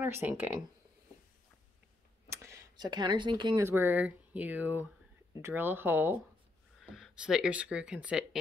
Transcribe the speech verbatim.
Countersinking. So countersinking is where you drill a hole so that your screw can sit